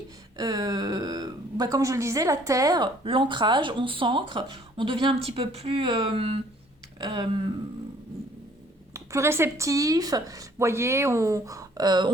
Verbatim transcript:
euh, bah, comme je le disais, la terre, l'ancrage, on s'ancre, on devient un petit peu plus, euh, euh, plus réceptif, vous voyez, on, euh, on